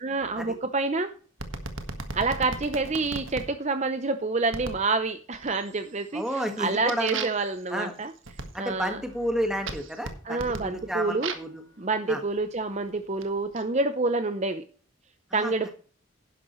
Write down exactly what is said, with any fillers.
ఆ! ఆ అది. మొక్క పైన అలా కట్ చేసేసి ఈ చెట్టుకి సంబంధించిన పువ్వులన్నీ మావి అని చెప్పేసి ఓహ్! ఇది అలా కూడాను. ఆ! చేసేవాళ్ళన్నమాట. ఆ! అంటే బంతి పువ్వులు ఇలాంటివి కదా! ఆ! బంతి పూలు, బంతి పూలు, చామంతి పూలు. బంతి ఆ! పూలు, చామంతి పూలు, తంగేడు పూలనుండేవి. ఆహా! తంగేడు